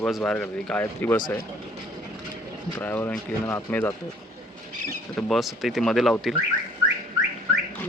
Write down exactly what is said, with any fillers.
बस बाहेर काढते. गायत्री बस आहे. ड्रायव्हर आणि क्लीनर आतमध्ये जातो. तर बस आता इथे मध्ये लावतील.